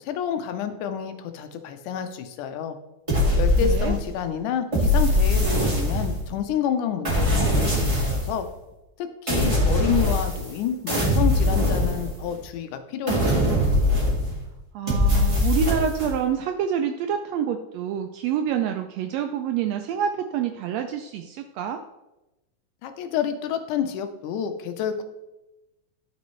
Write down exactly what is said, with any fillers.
새로운 감염병이 더 자주 발생할 수 있어요. 열대성 그래? 질환이나 기상재해로 인한 정신건강 문제가 계속되어서 특히 어린이와 노인, 만성 질환자는 더 주의가 필요해요. 아, 우리나라처럼 사계절이 뚜렷한 곳도 기후변화로 계절 구분이나 생활 패턴이 달라질 수 있을까? 사계절이 뚜렷한 지역도 계절